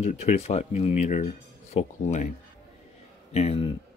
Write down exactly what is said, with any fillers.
one twenty-five millimeter focal length, and